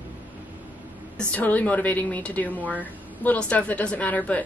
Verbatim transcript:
It's totally motivating me to do more little stuff that doesn't matter, but